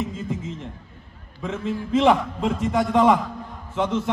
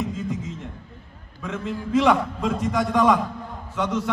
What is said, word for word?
tinggi-tingginya. Bermimpilah, bercita-citalah suatu saat